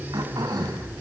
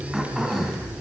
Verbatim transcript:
(no speech)